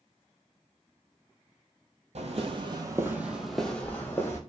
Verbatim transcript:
(no speech)